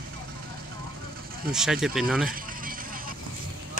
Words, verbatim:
non sceglie pennone